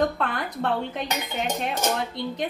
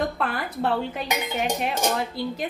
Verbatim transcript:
तो पांच बाउल का ये सेट है और इनके